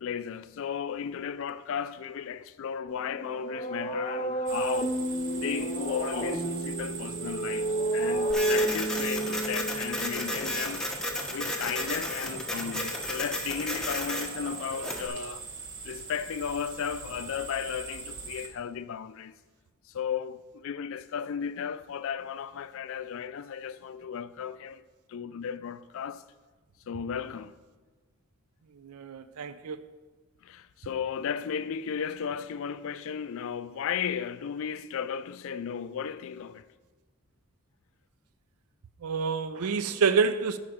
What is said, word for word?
Pleasure. So, in today's broadcast, we will explore why boundaries matter and how they improve our relationship and personal life, and practice way to set and maintain them with kindness and firmness. So, let's begin the conversation about uh, respecting ourselves, other by learning to create healthy boundaries. So, we will discuss in detail. For that, one of my friend has joined us. I just want to welcome him to today's broadcast. So, welcome. Uh, thank you. So that's made me curious to ask you one question. Now, why uh, do we struggle to say no? What do you think of it? Uh, we struggle to